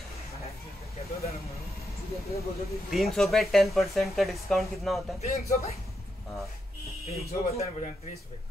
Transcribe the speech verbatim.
तीन सौ पे टेन परसेंट का डिस्काउंट कितना होता है? तीन सौ पे हाँ तीन सौ तीस पे